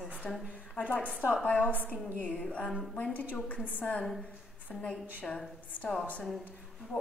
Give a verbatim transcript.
And I'd like to start by asking you, um, when did your concern for nature start, and what